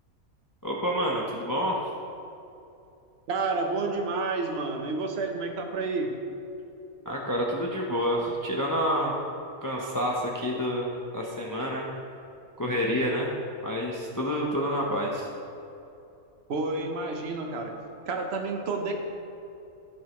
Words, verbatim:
Opa, mano, tudo bom? Cara, bom demais, mano. E você, como é que tá por aí? Ah, cara, tudo de boa. Tirando o cansaço aqui do, da semana, correria, né? Mas tudo, tudo na paz. Pô, eu imagino, cara. Cara, também tô